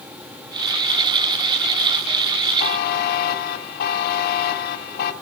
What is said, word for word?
(no speech)